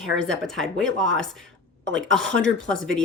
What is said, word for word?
tirzepatide weight loss, like a hundred plus videos